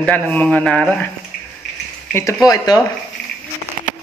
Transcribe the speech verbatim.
Ganda ng mga nara. Ito po, ito.